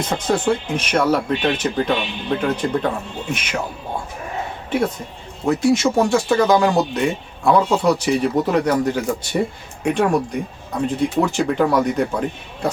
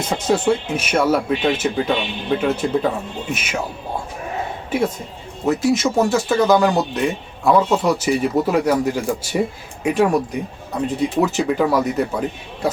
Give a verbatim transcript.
Success হই ইনশাআল্লাহ better চেয়ে বেটার আনবো বেটার চেয়ে বেটার আনবো ইনশাআল্লাহ। ঠিক আছে, ওই তিনশো পঞ্চাশ টাকা দামের মধ্যে আমার কথা হচ্ছে এই যে বোতলে দাম যেটা যাচ্ছে এটার মধ্যে আমি যদি ওর চেয়ে বেটার মাল দিতে পারি